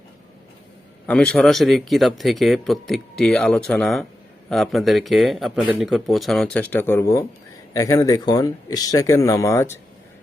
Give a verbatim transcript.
আমি সরাসরি কিতাব থেকে প্রত্যেকটি আলোচনা আপনাদেরকে আপনাদের নিকট পৌঁছানোর চেষ্টা করব। এখানে দেখুন ইশরাকের নামাজ